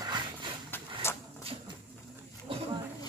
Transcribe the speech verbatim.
(no speech)